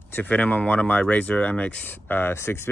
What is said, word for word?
to fit him on one of my Razor M X uh, six